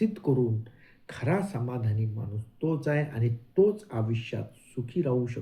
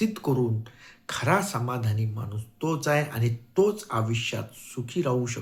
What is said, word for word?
बाबतीत करून खरा समाधानी माणूस तोच आहे आणि तोच आयुष्यात सुखी राहू शकतो.